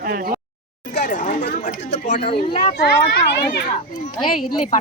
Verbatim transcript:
இல்ல போட்டா